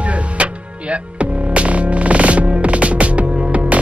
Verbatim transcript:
Good. Yeah.